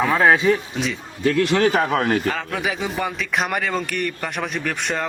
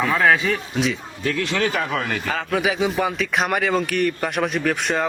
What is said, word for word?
খামারে আসি জি দেখি শুনি তারপরে নিতে। আর আপনার তো একদম প্রান্তিক খামারি এবং কি পাশাপাশি ব্যবসা